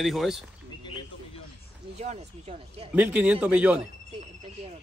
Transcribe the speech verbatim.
¿Qué dijo eso? mil quinientos millones. Millones, millones. mil quinientos millones. Sí, entendieron.